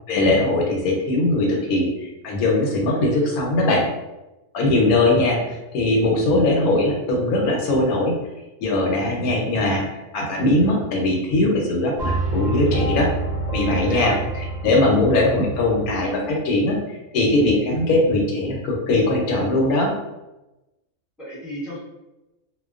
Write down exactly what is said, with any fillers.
Về lễ hội thì sẽ thiếu người thực hiện và dần nó sẽ mất đi sức sống đó bạn. Ở nhiều nơi nha, thì một số lễ hội á, từng rất là sôi nổi, giờ đã nhạt nhòa hoặc là biến mất tại vì thiếu cái sự góp mặt của giới trẻ đó. Vì vậy nha, để mà muốn lễ hội tồn tại và phát triển á, thì cái việc gắn kết người trẻ là cực kỳ quan trọng luôn đó. Vậy thì trong